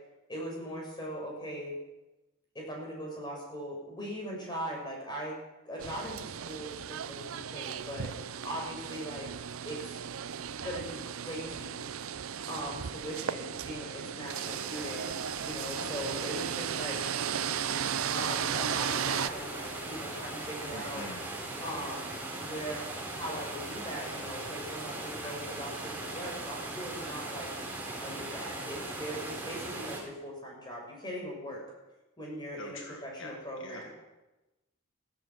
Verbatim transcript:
It was more so, okay, if I'm gonna go to law school we even tried, like, I I got into school in in the U-K, but obviously, like, it's gonna be crazy, um, tuition being an international student, you know, so it was just like, um, a lot of back and, you know, trying to figure out, um, where how I would do that, you know, 'cause when I moved over to law school in the US, law school is not like undergrad. It's very it's basically like your full-time job. You can't even work when you're No, in a true. professional Yep, yep. program.